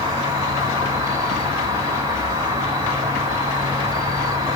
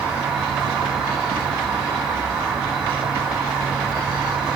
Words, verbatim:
(no speech)